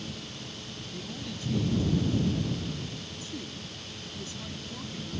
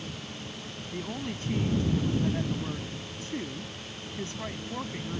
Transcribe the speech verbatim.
The only change, notice I had the word two, his right forefinger